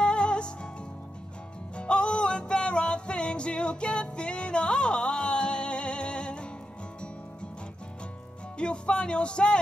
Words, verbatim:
Oh, if there are things you can't deny, you find yourself